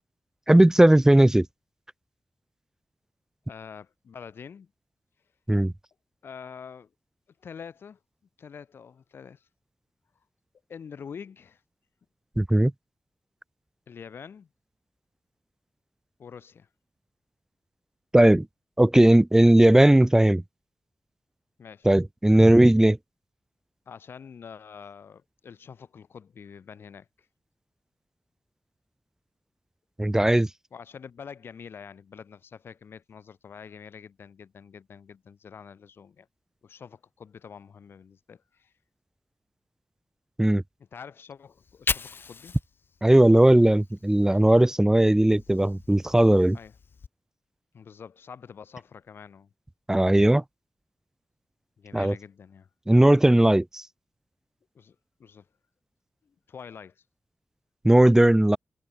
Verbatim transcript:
تحب تسافر فين يا سيدي؟ آه بلدين. مم. آه ثلاثة ثلاثة اه ثلاثة. النرويج، مهم. اليابان، وروسيا. طيب. اوكي، ال- اليابان فاهم. ماشي. طيب النرويج ليه؟ عشان آه الشفق القطبي بيبان هناك، انت عايز. وعشان البلد جميلة، يعني البلد نفسها فيها كمية مناظر طبيعية جميلة جدا جدا جدا جدا زيادة عن اللزوم يعني. والشفق القطبي طبعا مهم بالنسبة لي. مم. انت عارف الشفق الشفق القطبي؟ ايوه، اللي هو ال- الانوار السماويه دي اللي بتبقى في الخضر دي. ايوه بالظبط، ساعات بتبقى صفرة كمان. آه، ايوه. وجميلة عارف. جدا يعني. النورثرن لايتس. بز- بالظبط. توايلايت. نورثرن